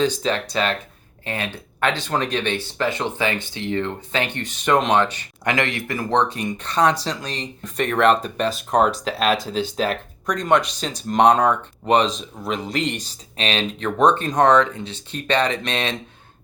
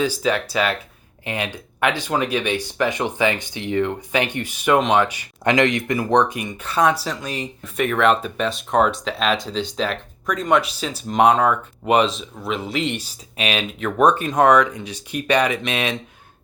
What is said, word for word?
this Deck Tech, and I just want to give a special thanks to you. Thank you so much. I know you've been working constantly to figure out the best cards to add to this deck pretty much since Monarch was released, and you're working hard, and just keep at it, man.